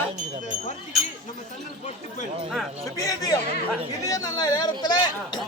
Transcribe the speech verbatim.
பருத்திக்கு நம்ம சன்னல் போட்டு போயிடும். இதே நல்ல நேரத்துல